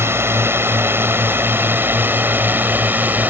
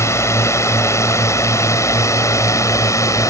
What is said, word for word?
(no speech)